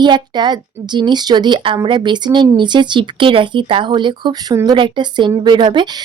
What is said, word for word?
এই একটা জিনিস যদি আমরা বেসিনের নিচে চিপকে রাখি তাহলে খুব সুন্দর একটা সেন্ট বের হবে।